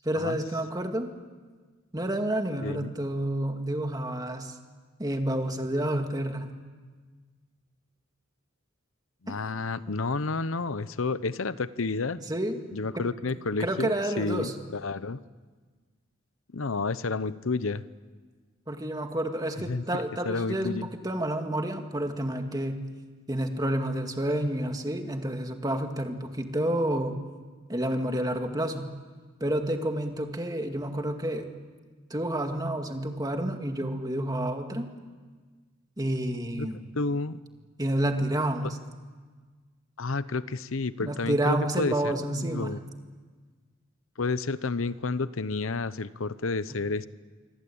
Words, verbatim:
Pero ¿sabes qué me Más. acuerdo? No era de un anime, pero ¿Qué? tú dibujabas eh, babosas de bajo tierra. Ah, no, no, no, eso, esa era tu actividad. ¿Sí? Yo me acuerdo que en el Creo que colegio, era de los sí, dos. claro. No, esa era muy tuya. Porque yo me acuerdo, es que tal, tal Esa era vez muy tienes un tuya. poquito de mala memoria por el tema de que tienes problemas del sueño y así, entonces eso puede afectar un poquito en la memoria a largo plazo. Pero te comento que yo me acuerdo que tú dibujabas una voz en tu cuaderno y yo dibujaba otra y, Tú, y nos la tirábamos. o- ah, creo que sí, pero Nos también creo que tirábamos el puede ser baboso encima. cuando, puede ser también cuando tenías el corte de ser